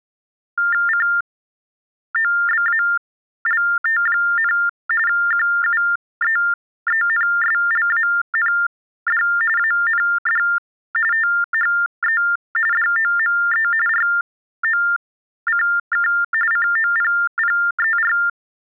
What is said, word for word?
(no speech)